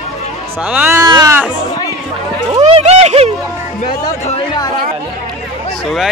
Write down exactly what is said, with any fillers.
शाबाश। मैं तो थोड़ी आ रहा।